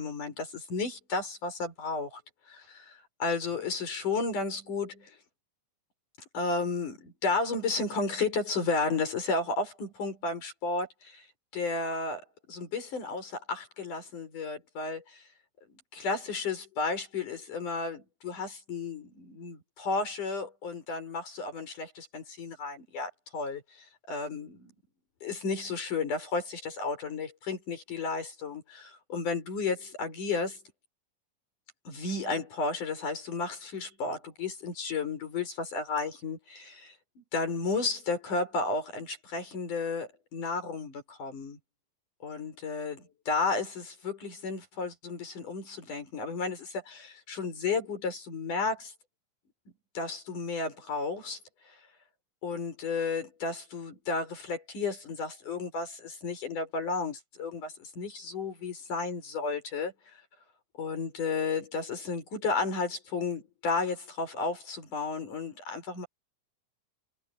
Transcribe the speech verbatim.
im Moment. Das ist nicht das, was er braucht. Also ist es schon ganz gut, ähm, da so 'n bisschen konkreter zu werden. Das ist ja auch oft 'n Punkt beim Sport, der so 'n bisschen außer Acht gelassen wird, weil klassisches Beispiel ist immer, du hast 'n 'n Porsche und dann machst du aber 'n schlechtes Benzin rein. Ja, toll. Ähm, ist nicht so schön, da freut sich das Auto nicht, bringt nicht die Leistung. Und wenn du jetzt agierst wie ein Porsche, das heißt, du machst viel Sport, du gehst ins Gym, du willst was erreichen, dann muss der Körper auch entsprechende Nahrung bekommen. Und, äh, da ist es wirklich sinnvoll, so 'n bisschen umzudenken. Aber ich meine, es ist ja schon sehr gut, dass du merkst, dass du mehr brauchst und, äh, dass du da reflektierst und sagst: „Irgendwas ist nicht in der Balance. Irgendwas ist nicht so, wie's sein sollte.“ Und, äh, das ist 'n guter Anhaltspunkt, da jetzt drauf aufzubauen und einfach mal